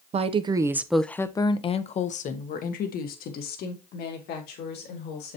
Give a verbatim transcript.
By degrees, both Hepburn and Colson were introduced to distinct manufacturers and wholesalers.